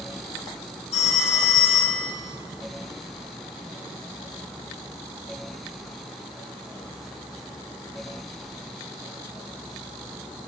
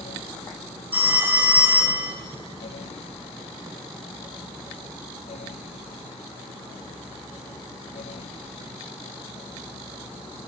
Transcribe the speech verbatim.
(no speech)